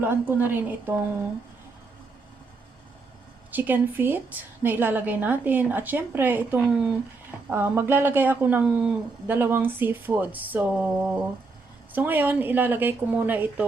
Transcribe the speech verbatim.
Luan ko na rin itong chicken feet na ilalagay natin. At syempre, itong uh, maglalagay ako ng dalawang seafoods. So, so ngayon, ilalagay ko muna ito